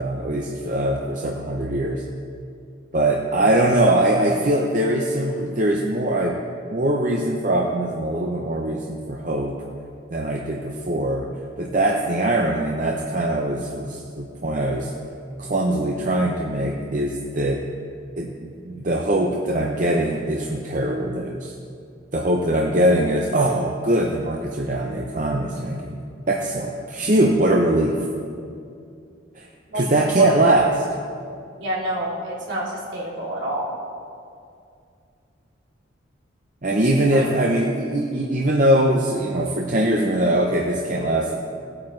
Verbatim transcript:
uh, at least uh, for several hundred years. But I don't know. I, I feel there is some, there is more I, more reason for optimism, a little bit more reason for hope than I did before. But that's the irony, and that's kind of was, was the point I was clumsily trying to make, is that it, the hope that I'm getting is from terrible news. The hope that I'm getting is, oh, good, the markets are down, the economy's tanking. Excellent. Phew, what a relief. Because that can't last. Yeah, no, it's not sustainable at all. And even if, I mean, even though, you know, for ten years we're like, okay, this can't last